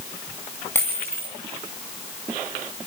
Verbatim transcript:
(no speech)